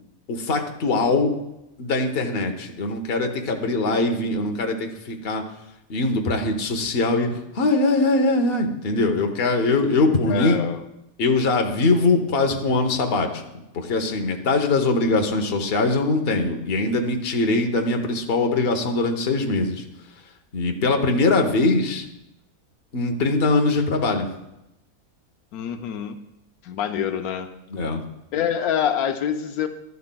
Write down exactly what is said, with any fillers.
o factual da internet. Eu não quero é ter que abrir live, eu não quero é ter que ficar indo para a rede social e ai, ai, ai, ai, ai, entendeu? Eu, quero, eu, eu por é. mim, eu já vivo quase com um ano sabático, porque assim, metade das obrigações sociais eu não tenho, e ainda me tirei da minha principal obrigação durante seis meses. E pela primeira vez em trinta anos de trabalho. Uhum. Maneiro, né? É. É, é, às vezes eu